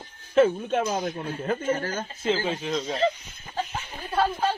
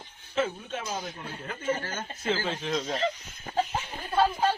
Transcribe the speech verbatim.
उनका बारे कोण के हे से पैसे होगा